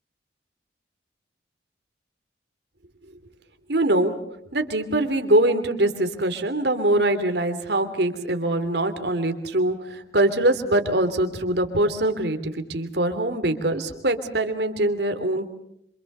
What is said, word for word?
You know, the deeper we go into this discussion, the more I realize how cakes evolve not only through cultures but also through the personal creativity for home bakers who experiment in their own